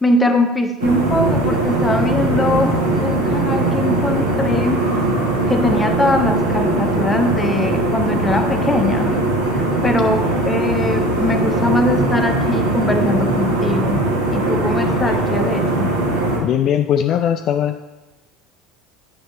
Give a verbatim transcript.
Me interrumpiste un poco porque estaba viendo un canal que encontré que tenía todas las caricaturas de cuando yo era pequeña, pero eh, me gusta más estar aquí conversando contigo. ¿Y tú cómo estás? ¿Qué has hecho? Bien, bien, pues nada, estaba